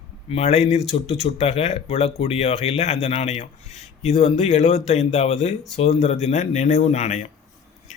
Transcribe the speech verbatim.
மழைநீர் சொட்டு சொட்டாக விழக்கூடிய வகையில் அந்த நாணயம். இது வந்து எழுபத்தைந்தாவது சுதந்திர தின நினைவு நாணயம்.